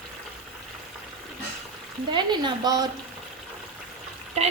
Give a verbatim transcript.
দেয়নি না বর।